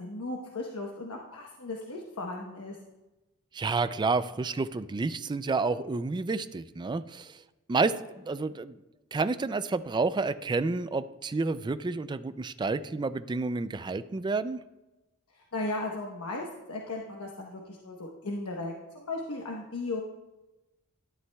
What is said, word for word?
genug Frischluft und auch passendes Licht vorhanden ist. Ja, klar, Frischluft und Licht sind ja auch irgendwie wichtig, ne? Meist also, d kann ich denn als Verbraucher erkennen, ob Tiere wirklich unter guten Stallklimabedingungen gehalten werden? Na ja, also meistens erkennt man das dann wirklich nur so indirekt, zum Beispiel an Bio